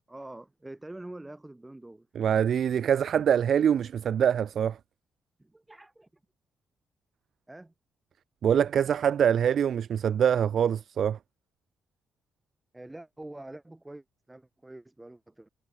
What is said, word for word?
اه إيه، تقريبا هو اللي هياخد البالون دور. ما دي دي كذا حد قالها لي ومش مصدقها بصراحة. اه بقول لك كذا حد قالها لي ومش مصدقها خالص بصراحة. آه، لا هو لعبه كويس، لعبه كويس بقاله فترة.